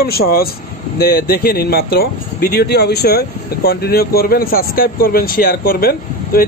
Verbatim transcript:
সহজ দেখে নিন মাত্র। ভিডিওটি অবশ্যই কন্টিনিউ করবেন, সাবস্ক্রাইব করবেন, শেয়ার করবেন। তো